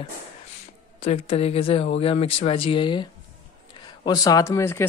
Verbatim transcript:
तो एक तरीके से हो गया मिक्स वेज ही है ये। और साथ में इसके